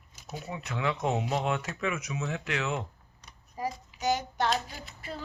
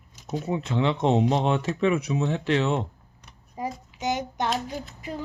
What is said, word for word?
꽁꽁 장난감 엄마가 택배로 주문했대요. 나, 내, 나도 주문